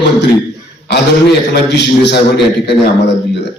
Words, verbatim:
मंत्री आदरणीय एकनाथजी शिंदे साहेबांनी या ठिकाणी आम्हाला दिलेलं आहे.